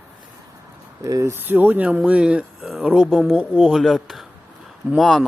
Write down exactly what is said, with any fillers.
Сьогодні ми робимо огляд МАНа.